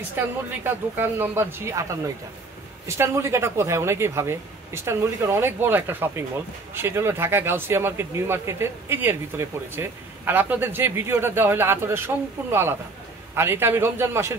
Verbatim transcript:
Eastern Mallika দোকান নম্বর জি আটান্নটা। Eastern মল্লিকাটা কোথায় অনেকেই ভাবে, ইস্টার্ন মল্লিকার অনেক বড় একটা শপিং মল, সেটা হলো ঢাকা গাউসিয়া মার্কেট নিউ মার্কেটের এরিয়ার ভিতরে পড়েছে। আর আপনাদের যে ভিডিওটা দেওয়া হলো আতরের সম্পূর্ণ আলাদা, আর এটা আমি রমজান মাসের